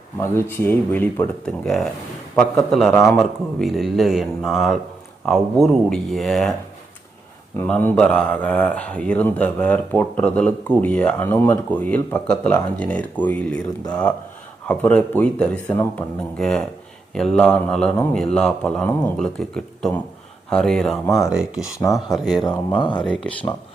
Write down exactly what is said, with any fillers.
மகிழ்ச்சியை வெளிப்படுத்துங்க. பக்கத்தில் ராமர் கோவில் இல்லை என்னால் அவருடைய நண்பராக இருந்தவர் போற்றுதலுக்கு உரிய அனுமர் கோயில் பக்கத்தில் ஆஞ்சநேயர் கோயில் இருந்தால் அவரை போய் தரிசனம் பண்ணுங்க. எல்லா நலனும் எல்லா பலனும் உங்களுக்கு கிட்டும். ஹரே ராமா ஹரே கிருஷ்ணா ஹரே ராமா ஹரே கிருஷ்ணா.